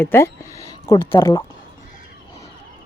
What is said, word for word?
అయితే கொடுத்துடலாம்.